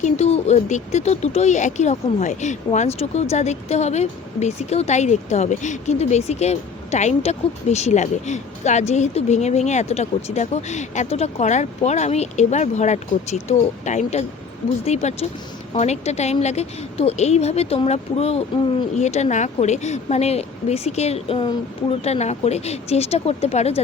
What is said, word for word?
কিন্তু দেখতে তো দুটোই একই রকম হয়, ওয়ান স্ট্রোকেও যা দেখতে হবে বেসিকেও তাই দেখতে হবে, কিন্তু বেসিকে টাইমটা খুব বেশি লাগে, যেহেতু ভেঙে ভেঙে এতটা করছি। দেখো এতটা করার পর আমি এবার ভরাট করছি, তো টাইমটা বুঝতেই পারছো অনেকটা টাইম লাগে। তো এইভাবে তোমরা পুরো ইয়েটা না করে, মানে বেসিকের পুরোটা না করে চেষ্টা করতে পারো